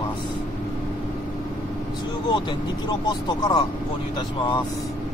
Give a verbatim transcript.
じゅうごてんにキロポストから購入いたします。